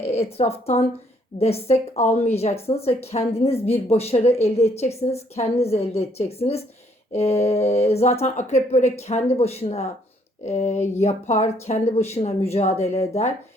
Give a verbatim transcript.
etraftan destek almayacaksınız ve kendiniz bir başarı elde edeceksiniz. Kendiniz elde edeceksiniz. E, zaten akrep böyle kendi başına e, yapar, kendi başına mücadele eder.